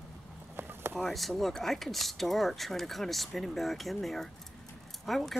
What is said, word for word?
Alright, so look, I can start trying to kind of spin him back in there. I,